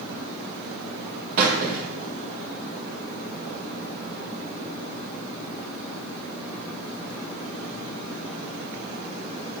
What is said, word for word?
(no speech)